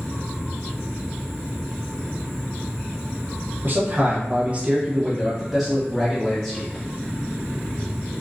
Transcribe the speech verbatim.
For some time, Bobby stared through the window at the desolate, ragged landscape.